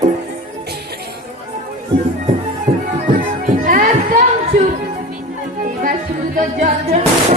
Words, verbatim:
একদম চুপ। এবার শুধু তো যন্ত্রণা